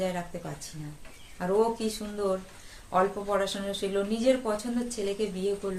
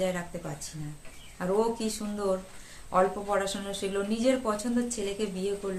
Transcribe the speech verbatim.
রাখতে পারছি না। আর ও কি সুন্দর অল্প পড়াশোনা শিখলো, নিজের পছন্দের ছেলেকে বিয়ে করলো।